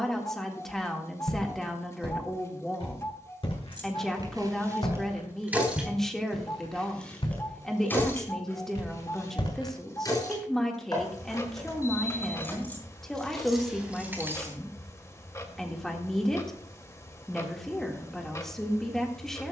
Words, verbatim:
outside the town and sat down under an old wall. And Jack pulled out his bread and meat and shared with the dog. And the ass made his dinner on a bunch of thistles. Take my cake and kill my hens till I go seek my fortune. And if I meet it, never fear, but I'll soon be back to share